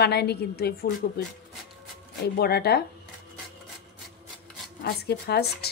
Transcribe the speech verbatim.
বানাইনি কিন্তু এই ফুলকপির এই বড়াটা আজকে ফার্স্ট